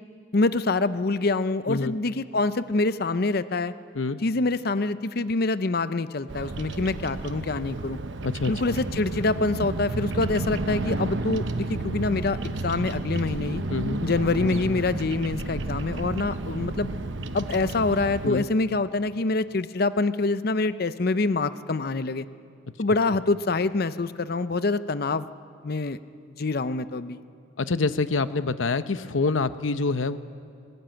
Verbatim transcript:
मैं तो सारा भूल गया हूँ और हुँ, सिर्फ़ हुँ। देखिए कॉन्सेप्ट मेरे सामने रहता है, हुँ। चीज़ें मेरे सामने रहती हैं, फिर भी मेरा दिमाग नहीं चलता है उसमें कि मैं क्या करूँ, क्या नहीं करूँ। अच्छा, बिल्कुल अच्छा। ऐसा चिड़चिड़ापन-सा होता है, फिर उसके बाद ऐसा लगता है कि अब तो देखिए क्योंकि ना मेरा एग्ज़ाम है अगले महीने ही, हुँ, हुँ। जनवरी में ही मेरा जेईई मेन्स का एग्ज़ाम है और ना मतलब अब ऐसा हो रहा है तो हुँ। ऐसे में क्या होता है ना कि मेरा चिड़चिड़ापन की वज़ह से ना मेरे टेस्ट में भी मार्क्स कम आने लगे। तो अच्छा, बड़ा अच्छा। हतोत्साहित महसूस कर रहा हूँ, बहुत ज़्यादा तनाव में जी रहा हूँ मैं तो अभी। अच्छा, जैसे कि आपने बताया कि फ़ोन आपकी जो है